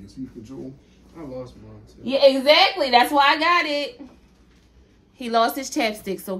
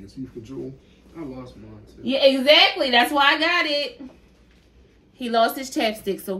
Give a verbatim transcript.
Beautiful jewel. I lost mine too. Yeah, exactly. That's why I got it. He lost his chapstick, so